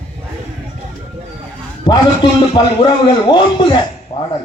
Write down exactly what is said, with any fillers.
பாகத்துண்டு பல் உறவுகள் ஓம்புக பாடல்.